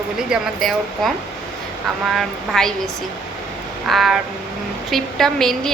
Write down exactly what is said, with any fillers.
বলি যে আমার দেওর কম, আমার ভাই বেশি। আর ট্রিপটা মেনলি